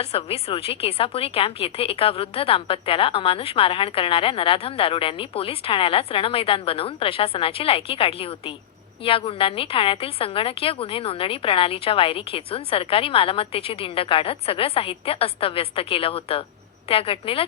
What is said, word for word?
सव्वीस रोजी केसापुरी कॅम्प येथे एका वृद्ध दाम्पत्याला अमानुष मारहाण करणाऱ्या नराधम दारुड्यांनी पोलीस ठाण्यालाच रणमैदान बनवून प्रशासनाची लायकी काढली होती। या गुंडांनी ठाण्यातील संगणकीय गुन्हे नोंदणी प्रणालीच्या वायरी खेचून सरकारी मालमत्तेची धिंड काढत सगळं साहित्य अस्तव्यस्त केलं होतं। त्या घटनेला